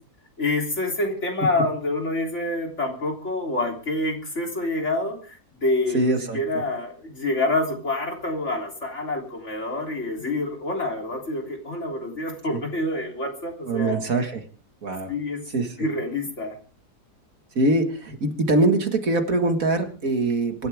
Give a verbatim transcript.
Ese es el tema donde uno dice tampoco o a qué exceso he llegado de Sí, ni exacto. siquiera llegar a su cuarto o a la sala, al comedor y decir hola, ¿verdad? Sino que hola, buenos días por Sí, medio de WhatsApp, o un sea, mensaje. Wow. sí, Sí, es sí. irrealista. Sí, y y también, de hecho, te quería preguntar, eh, por